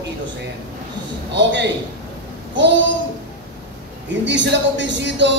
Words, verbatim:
kilos na yan. Okay. Kung hindi sila kumbinsido